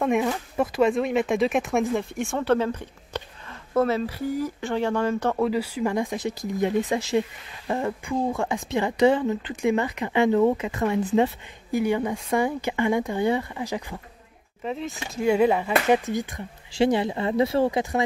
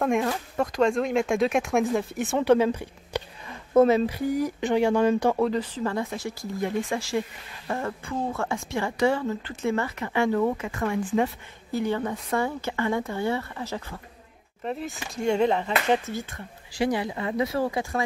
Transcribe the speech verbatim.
T'en es un, porte-oiseau, ils mettent à deux quatre-vingt-dix-neuf. Ils sont au même prix. Au même prix, je regarde en même temps au-dessus, ben là sachez qu'il y a les sachets euh, pour aspirateur, donc toutes les marques, un euro quatre-vingt-dix-neuf, il y en a cinq à l'intérieur à chaque fois. J'ai pas vu ici qu'il y avait la raclette vitre, génial, à neuf euros quatre-vingt-dix.